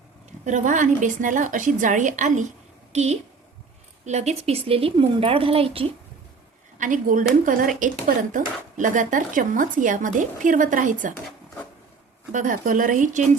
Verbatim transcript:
रवा आणि बेसनाला अशी जाळी आली की लगेच पिसलेली मूग डाळ घालायची आणि गोल्डन कलर येतपर्यंत लगातार चम्मच यामध्ये फिरवत राहायचा। बघा कलरही चेंज